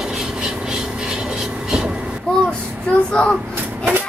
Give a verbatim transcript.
Post, yo soy